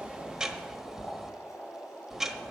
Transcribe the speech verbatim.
(no speech)